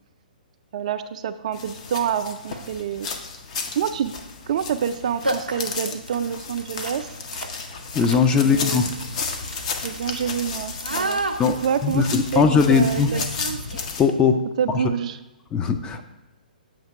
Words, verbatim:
Euh, là, je trouve que ça prend un peu de temps à rencontrer les... Comment tu comment t'appelles ça en français, les habitants de Los Angeles? Les Angélinois. Les Angélinois. Ah non, toi, comment tu fais Angélinois. Oh oh. Angelus.